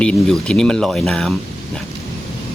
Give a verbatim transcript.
ดินอยู่ทีนี้มันลอยน้ำนะ